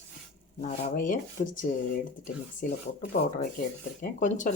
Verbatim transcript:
நான் ரவையை பிரித்து எடுத்துகிட்டு மிக்சியில் போட்டு பவுடர் வைக்க எடுத்துருக்கேன். கொஞ்சம்